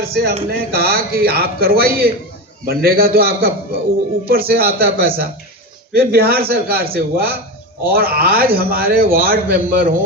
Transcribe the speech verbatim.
से हमने कहा कि आप करवाइए, बनरेगा तो आपका ऊपर से आता है पैसा। फिर बिहार सरकार से हुआ और आज हमारे वार्ड मेंबर हों